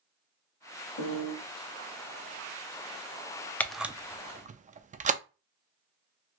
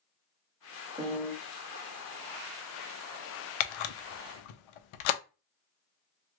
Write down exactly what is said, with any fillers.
(no speech)